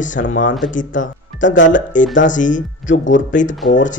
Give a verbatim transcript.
ਸਨਮਾਨਿਤ ਕੀਤਾ। ਤਾਂ ਗੱਲ ਇਦਾਂ ਸੀ, ਜੋ ਗੁਰਪ੍ਰੀਤ ਕੌਰ ਸੀ